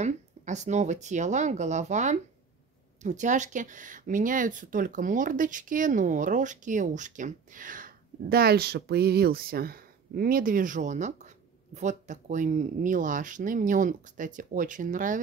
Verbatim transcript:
основа тела, голова, утяжки. Меняются только мордочки, ну, рожки, ушки. Дальше появился медвежонок. Вот такой милашный. Мне он, кстати, очень нравится.